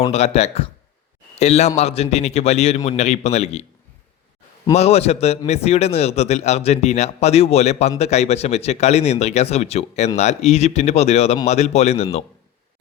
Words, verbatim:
Counter attack എല്ലാം അർജന്റീനയ്ക്ക് വലിയൊരു മുന്നറിയിപ്പ് നൽകി. മറുവശത്ത് മെസ്സിയുടെ നേതൃത്വത്തിൽ അർജന്റീന പതിവ് പോലെ പന്ത് കൈവശം വെച്ച് കളി നിയന്ത്രിക്കാൻ ശ്രമിച്ചു. എന്നാൽ ഈജിപ്തിൻ്റെ പ്രതിരോധം മതിൽ പോലെ നിന്നു.